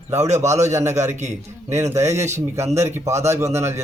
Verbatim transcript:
రావుడే బాలోజీ అన్న గారికి నేను దయచేసి మీకు అందరికీ పాదాభివందనాలు